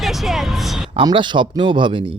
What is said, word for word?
আমরা স্বপ্নেও ভাবিনি